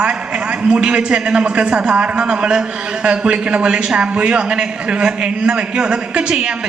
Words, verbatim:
മുടി വെച്ച് തന്നെ നമുക്ക് സാധാരണ നമ്മൾ കുളിക്കണ പോലെ ഷാമ്പൂയോ അങ്ങനെ എണ്ണ വയ്ക്കുകയോ അതൊക്കെ ചെയ്യാൻ പറ്റും.